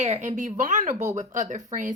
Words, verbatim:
and be vulnerable with other friends